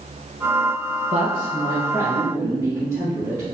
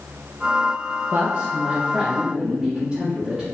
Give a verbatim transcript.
But my friend wouldn't be content with it.